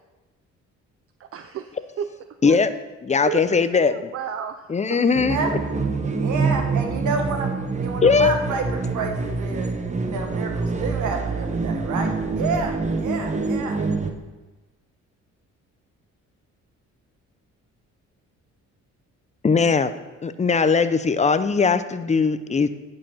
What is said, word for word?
Yep, y'all can't say that. Well, mm-hmm. yeah, yeah, and you know when you want to yeah. buy flavor fragrances is, you know, miracles do happen every day, right? Yeah, yeah, yeah. Now, now, Legacy, all he has to do is